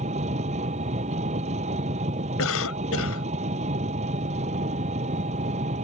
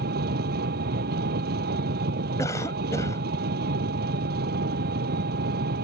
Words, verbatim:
(no speech)